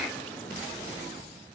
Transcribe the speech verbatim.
(no speech)